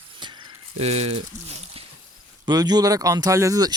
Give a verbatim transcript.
Ee, bölge olarak Antalya'da